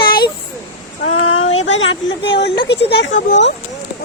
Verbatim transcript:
Guys এবার আপনাদের অন্য কিছু দেখাবো।